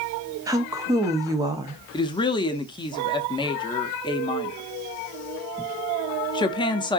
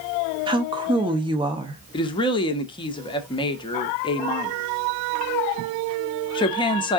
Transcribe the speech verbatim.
How cruel you are. It is really in the keys of F major, A minor. Chopin cites